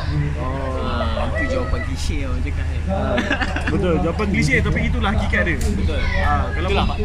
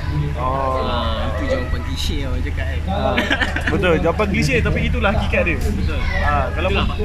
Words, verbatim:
Oh. Ha, itu jawapan klise orang cakap kan. Ha. Betul, jawapan klise tapi itulah hakikat dia. Betul. Ha, kalau itulah.